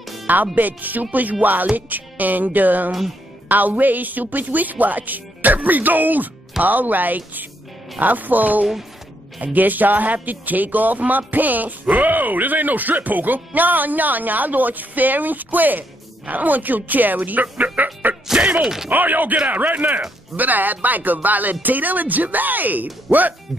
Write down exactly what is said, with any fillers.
I'll bet Super's wallet, and, um, I'll raise Super's wristwatch. Give me those! All right. I fold. I guess I'll have to take off my pants. Whoa, this ain't no strip poker. No, no, no, Lord, it's fair and square. I don't want your charity. Uh, uh, uh, game over. All y'all get out right now. But I had Michael Valentino and Jermaine. What?